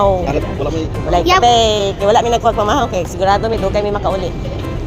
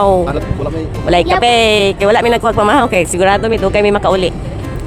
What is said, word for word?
Oh. Wala may... Wala kape. Kaya wala may nagkuha pamahaw kay sigurado may dugay may makauli.